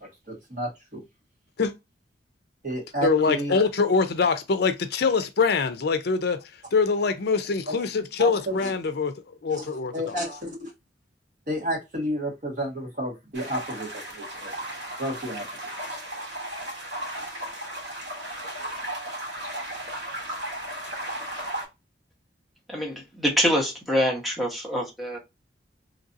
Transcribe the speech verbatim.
That's not true. It they're actually, like ultra orthodox, but like the chillest brands, like they're the they're the like most inclusive chillest actually, brand of ultra orthodox. They actually, they actually represent themselves the opposite of this. That's the opposite. I mean, the chillest branch of of the